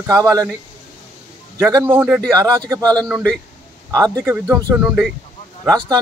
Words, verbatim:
కావాలని, జగన్మోహన్ రెడ్డి అరాచక పాలన నుండి, ఆర్థిక విధ్వంసం నుండి రాష్ట్రాన్ని